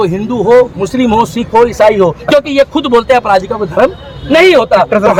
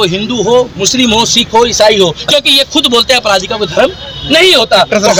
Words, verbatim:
हिंदू हो, मुस्लिम हो, सिख हो, ईसाई हो, क्योंकि ये खुद बोलते हैं अपराधिका को धर्म नहीं होता।